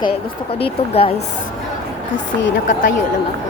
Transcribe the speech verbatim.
Kaya gusto ko dito guys kasi nakatayo lang ako.